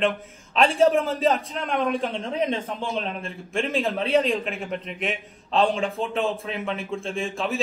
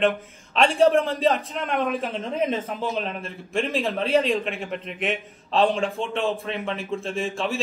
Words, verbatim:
அதுக்கப்புறம் வந்து அர்ச்சனா மேம் அவர்களுக்கு அங்கே நிறைய சம்பவங்கள் நடந்திருக்கு, பெருமைகள் மரியாதைகள் கிடைக்கப்பட்டிருக்கு. அவங்களோட போட்டோ ஃப்ரேம் பண்ணி கொடுத்தது, கவிதை